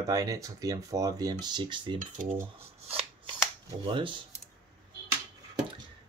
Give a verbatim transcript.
bayonets like the M five, the M six, the M four, all those.